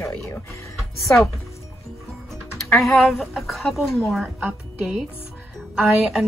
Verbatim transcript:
show you. So I have a couple more updates. I am